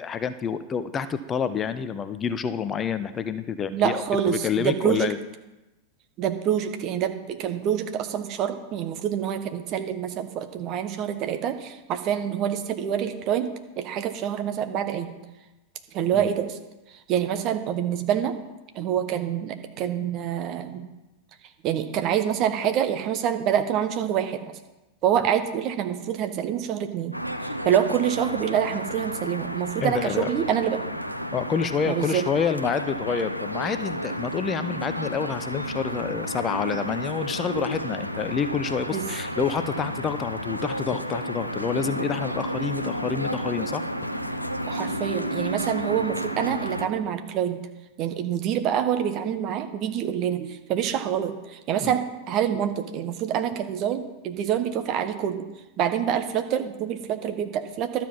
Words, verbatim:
حاجة أنتِ ت تحت الطلب يعني لمّا بييجي له شغل معيّن محتاجة إن أنتِ تعمليه لأ أو كده خالص، ده بيكلمِك والّا project إيه؟ ده project يعني ده ب كان project أصلًا في شرم، يعني المفروض إن هو كان يتسلِّم مثلًا في وقت معيّن في شهر تلاتة، حرفيًا إن هو لسه بيورّي الclient الحاجة في شهر مثلًا بعد العيد، فاللي هو إيه إمم. ده بس! يعني مثلًا بالنسبة لنا هو كان كان يعني كان عايز مثلًا حاجة يعني إحنا مثلًا بدأت معاه من شهر واحد مثلًا، فهو قاعد يقول لي إحنا المفروض هنسلِّمه في شهر اتنين، فاللي هو كل شهر بيقول لأ إحنا المفروض هنسلِّمه، المفروض إيه أنا ده، إيه ده! كشغلي أنا اللي ب آه، كل شوية ما كل شوية بالضبط. الميعاد بيتغيّر، طب ما عادي أنت ما تقول لي يا عم الميعاد من الأول هاسلِّمه في شهر سبعة والّا تمانية ونشتغل براحتنا، أنت ليه كل شوية بُص بالض اللي هو حاطّه تحت ضغط على طول، تحت ضغط، تحت ضغط، اللي هو لازم إيه ده إحنا متأخرين، متأخرين، متأخرين، صح؟ حرفيًا، يعني مثلًا هو المفروض أنا اللي أتعامل مع الclient، يعني المدير بقى هو اللي بيتعامل معاه وبييجي يقول لنا، فبيشرح غلط، يعني إمم. مثلًا هل المنطق يعني المفروض أنا كdesign الdesign بيتوافق عليه كلّه، بعدين بقى الflutter group الflutter بيبدأ الflutter